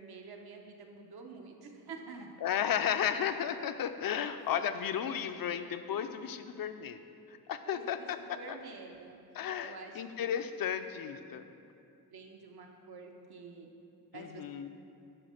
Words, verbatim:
Vermelho, a minha vida mudou muito. Olha, vira um livro, hein, depois do vestido vermelho. Depois do vestido vermelho. Eu acho que Interessante isso. vem de uma cor que faz você Uhum.